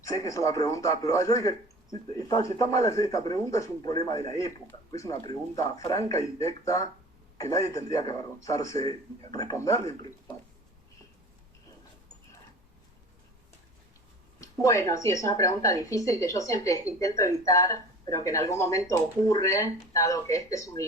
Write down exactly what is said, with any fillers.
sé que es una pregunta, pero yo dije, si está, si está mal hacer esta pregunta es un problema de la época, es una pregunta franca y directa que nadie tendría que avergonzarse ni en responder ni en preguntar. Bueno, sí, es una pregunta difícil que yo siempre intento evitar, pero que en algún momento ocurre, dado que este es un